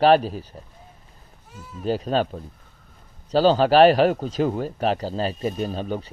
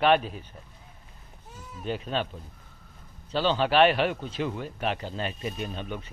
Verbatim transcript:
का दे सर, देखना पड़ी। चलो हकाए है कुछ हुए, क्या करना है, इतने दिन हम लोग